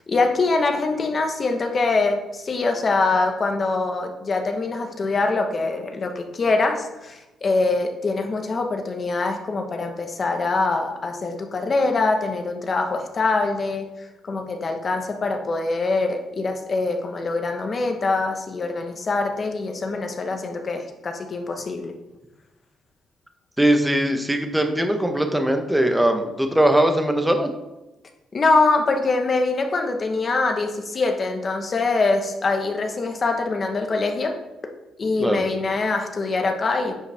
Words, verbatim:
Y aquí en Argentina siento que sí, o sea, cuando ya terminas de estudiar lo que, lo que quieras, eh, tienes muchas oportunidades como para empezar a, a hacer tu carrera, tener un trabajo estable, como que te alcance para poder ir a- eh, como logrando metas y organizarte, y eso en Venezuela siento que es casi que imposible. Sí, sí, sí, te entiendo completamente. Ah, ¿tú trabajabas en Venezuela? No, porque me vine cuando tenía diecisiete, entonces ahí recién estaba terminando el colegio y me Claro. vine a estudiar acá